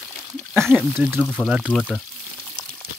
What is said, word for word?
I'm trying to look for that water.